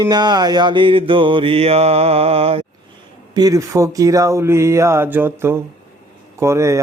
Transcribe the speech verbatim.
নাই আলির দরিয়ায়। পীর ফকির আউলিয়া যত করে